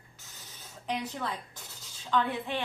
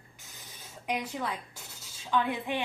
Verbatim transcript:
and she like on his head.